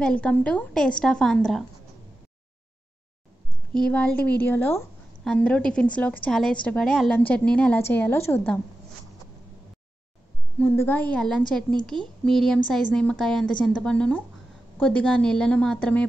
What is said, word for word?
Welcome to taste of Andhra. ఇవాల్టి వీడియోలో అందరూ టిఫిన్స్లోకి చాలా ఇష్టపడే అల్లం చట్నీని ఎలా చేయాలో చూద్దాం. ముందుగా ఈ అల్లం చట్నీకి మీడియం సైజ్ నిమ్మకాయ అంత చింతపండును, కొద్దిగా నీళ్ళను మాత్రమే